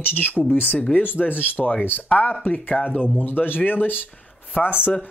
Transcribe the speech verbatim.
descobrir os segredos das histórias aplicado ao mundo das vendas, faça